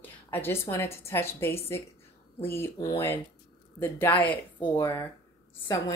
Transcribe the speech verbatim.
I just wanted to touch basically on the diet for someone